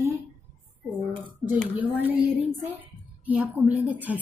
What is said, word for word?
हैं और जो ये वाले इयरिंग्स हैं ये आपको मिलेंगे छः